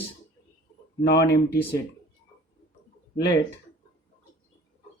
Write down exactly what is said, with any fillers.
non-empty set. Let